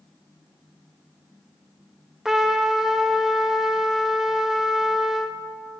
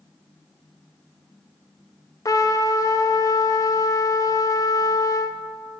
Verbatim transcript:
(no speech)